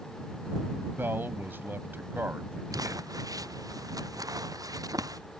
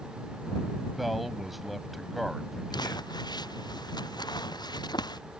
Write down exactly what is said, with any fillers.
Bell was left to guard the camp.